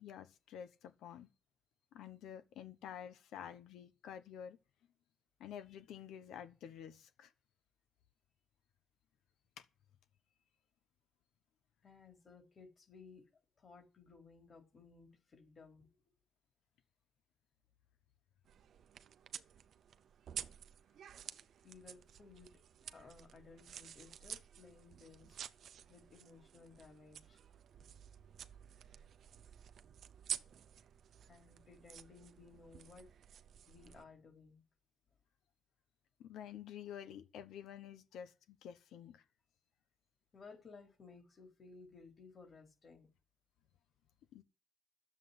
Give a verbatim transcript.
we are stressed upon, and the entire salary, career, and everything is at the risk. As uh, kids, we thought growing up meant freedom. We were told uh, adulthood is just playing games with emotional damage and pretending we know what we are doing. When really everyone is just guessing. Work life makes you feel guilty for resting.